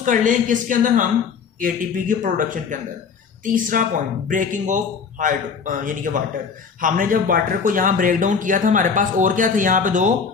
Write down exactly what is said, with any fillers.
कर लें किसके अंदर, हम एटीपी के प्रोडक्शन के अंदर। तीसरा पॉइंट, ब्रेकिंग ऑफ हाइड्रो यानी कि वाटर। हमने जब वाटर को यहाँ ब्रेक डाउन किया था, हमारे पास और क्या थे, यहाँ पे दो